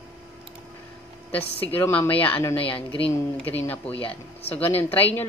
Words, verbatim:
Tapos siguro mamaya ano na yan, green green na po yan. So ganun, try nyo